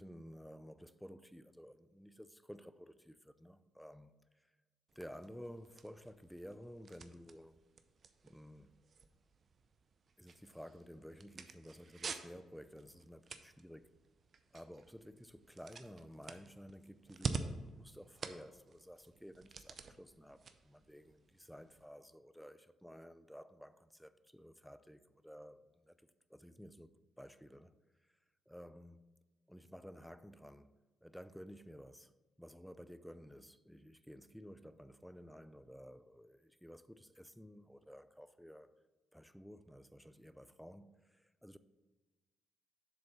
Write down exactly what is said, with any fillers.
ähm, ob das produktiv, also nicht, dass es kontraproduktiv wird. Ne? Ähm, der andere Vorschlag wäre, wenn du, mh, ist jetzt die Frage mit dem wöchentlichen und was auch das mehrere Projekte, das ist immer schwierig. Aber ob es halt wirklich so kleine Meilensteine gibt, die du bewusst auch feierst, wo du sagst, okay, wenn ich das abgeschlossen habe, meinetwegen Designphase oder ich habe mein Datenbankkonzept äh, fertig oder, also das sind jetzt nur Beispiele, ne? ähm, und ich mache da einen Haken dran, äh, dann gönne ich mir was, was auch immer bei dir gönnen ist. Ich, ich gehe ins Kino, ich lade meine Freundin ein oder ich gehe was Gutes essen oder kaufe mir ein paar Schuhe, na, das ist wahrscheinlich eher bei Frauen. Also